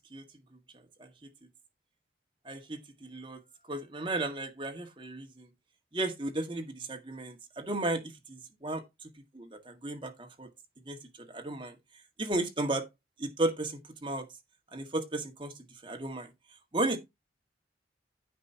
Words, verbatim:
chaotic group chats. I hate it. I hate it a lot because in my mind I'm like, we are here for a reason. Yes, there will definitely be disagreements. I don't mind if it is one, two people that are going back and forth against each other. I don't mind. Even if number a third person puts mouth and a fourth person comes to defend, I don't mind. But when it